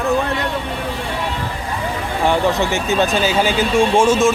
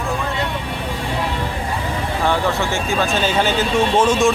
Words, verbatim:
দর্শক দেখতে পাচ্ছেন এখানে কিন্তু গরু দৌড়